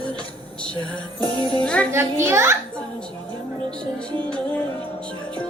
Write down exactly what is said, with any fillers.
Hah?